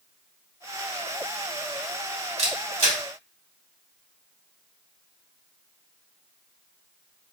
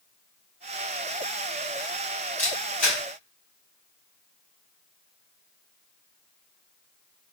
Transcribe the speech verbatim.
(no speech)